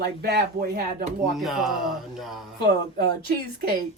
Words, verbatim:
like Bad Boy had them walking nah, for, nah. for uh, cheesecake.